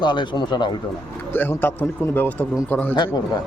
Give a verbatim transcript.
তাহলে সমস্যাটা হইতো না। তো এখন তাৎক্ষণিক কোনো ব্যবস্থা গ্রহণ করা হয়েছে?